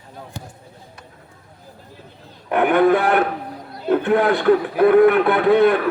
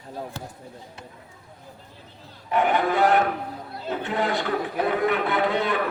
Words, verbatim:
আমাদের ইতিহাস খুব করুণ কঠোর।